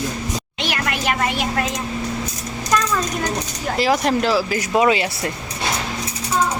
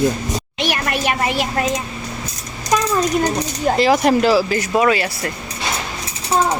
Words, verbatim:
ভাইয়া ভাইয়া ভাইয়া ভাইয়া এই কথা বেশ বড়ই আছে।